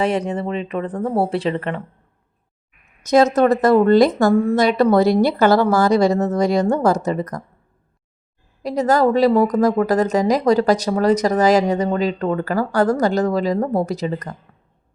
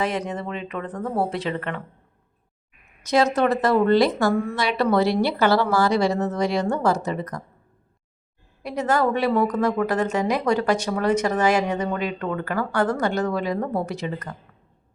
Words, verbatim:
അരിഞ്ഞതും കൂടി ഇട്ട് കൊടുത്തൊന്ന് മൂപ്പിച്ചെടുക്കണം. ചേർത്ത് കൊടുത്ത ഉള്ളി നന്നായിട്ട് മൊരിഞ്ഞ് കളർ മാറി വരുന്നത് വരെ ഒന്ന് വറുത്തെടുക്കാം. പിന്നെ ഇതാ ഉള്ളി മൂക്കുന്ന കൂട്ടത്തിൽ തന്നെ ഒരു പച്ചമുളക് ചെറുതായി അരിഞ്ഞതും കൂടി ഇട്ട് കൊടുക്കണം. അതും നല്ലതുപോലെ ഒന്ന് മൂപ്പിച്ചെടുക്കാം.